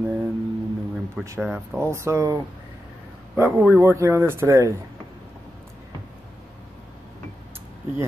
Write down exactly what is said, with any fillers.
And then new input shaft also. What were we working on this today?